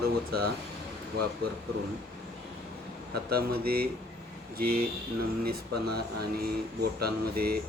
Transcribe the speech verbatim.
चा वापर करून हातामध्ये जे नमनीसपणा आणि बोटांमध्ये